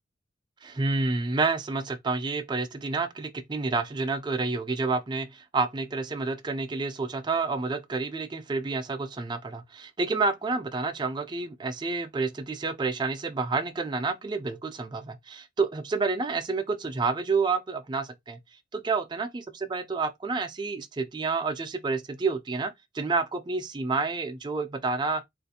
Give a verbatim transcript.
हुँ, मैं समझ सकता हूँ ये परिस्थिति ना आपके लिए कितनी निराशाजनक रही होगी जब आपने आपने एक तरह से मदद करने के लिए सोचा था और मदद करी भी लेकिन फिर भी ऐसा कुछ सुनना पड़ा। देखिए मैं आपको ना बताना चाहूँगा कि ऐसे परिस्थिति से और परेशानी से बाहर निकलना ना आपके लिए बिल्कुल संभव है। तो सबसे पहले ना ऐसे में कुछ सुझाव है जो आप अपना सकते हैं। तो क्या होता है ना कि सबसे पहले तो आपको ना ऐसी स्थितियाँ और जो ऐसी परिस्थितियाँ होती है ना, जिनमें आपको अपनी सीमाएँ जो बताना